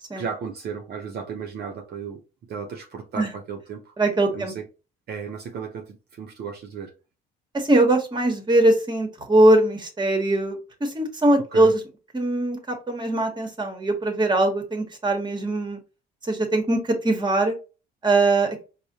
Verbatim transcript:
que já Sim. aconteceram. Às vezes dá para imaginar, dá para eu me teletransportar para aquele tempo. Para aquele Eu não tempo. sei é, não sei qual é que é o tipo de filmes que tu gostas de ver. Assim, eu gosto mais de ver, assim, terror, mistério, porque eu sinto que são Ok, aqueles que me captam mesmo a atenção e eu para ver algo eu tenho que estar mesmo ou seja, tem que me cativar, ah,